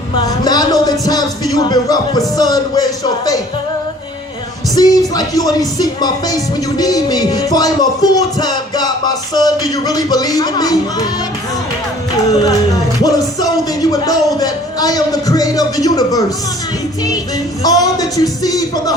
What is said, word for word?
Now I know the times for you have been rough, but son, where's your faith? Seems like you only seek my face when you need me, for I am a full-time God, my son. Do you really believe in me? Well, if so, then you would know that I am the creator of the universe. All that you see from the